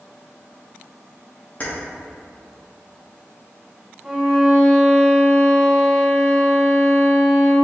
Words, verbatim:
(no speech)